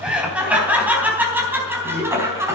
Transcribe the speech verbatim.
(no speech)